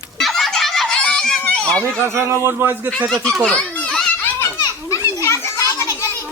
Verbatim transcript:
আমি কার সঙ্গে বসবো আজকে সেটা ঠিক করো।